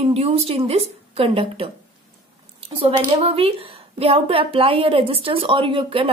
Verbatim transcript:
induced in this conductor. So whenever we we have to apply a resistance, or you can